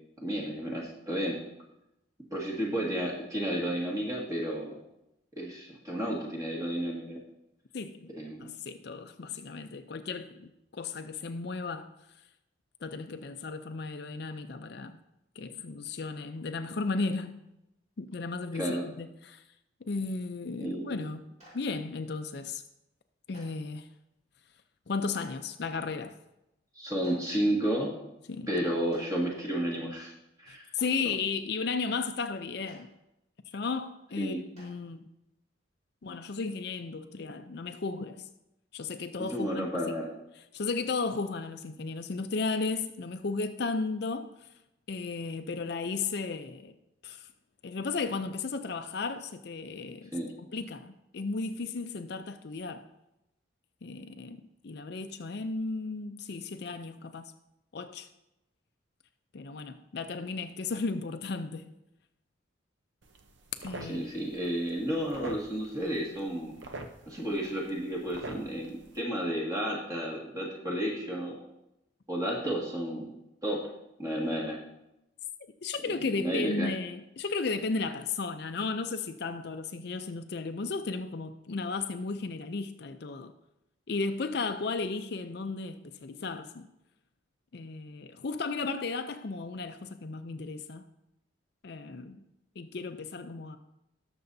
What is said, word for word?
También, es verdad, está bien. El proyectil puede tener, tiene aerodinámica, pero es, hasta un auto tiene aerodinámica. Sí, Eh, sí, todos, básicamente. Cualquier cosa que se mueva, la tenés que pensar de forma aerodinámica para que funcione de la mejor manera, de la más claro. eficiente. Eh, Y bueno, bien, entonces. Eh, ¿cuántos años la carrera? son cinco, Cinco. pero yo me estiro un año más. Sí, y, y un año más estás re bien. Yo, eh, Sí. mm, bueno, yo soy ingeniera industrial, no me juzgues. Yo sé que todos No, juzgan a no los, para in- nada. yo sé que todos juzgan a los ingenieros industriales, no me juzgues tanto, eh, pero la hice. pf, Lo que pasa es que cuando empezás a trabajar se te, se te Sí. complica. Es muy difícil sentarte a estudiar. Eh, y la habré hecho en, sí, siete años capaz, ocho. Pero bueno, la terminé, que eso es lo importante. Sí, Eh, sí. Eh, no, no, los industriales son, no sé por qué se lo critica, pues son en tema de data, data collection o datos son top. Nada, nada, yo creo que nadie les gana. depende, yo creo que depende de la persona, ¿no? No sé si tanto los ingenieros industriales, porque nosotros tenemos como una base muy generalista de todo. Y después cada cual elige en dónde especializarse. Eh, justo a mí la parte de data es como una de las cosas que más me interesa. Eh, y quiero empezar como a